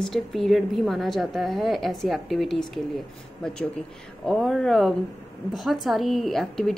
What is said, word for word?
Sensitive period भी माना जाता है ऐसी एक्टिविटीज़ के लिए बच्चों की। और बहुत सारी एक्टिविटी